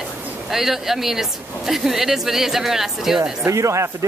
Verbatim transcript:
I don't. I mean, it's it is what it is. Everyone has to deal yeah, with it. So. But you don't have to do.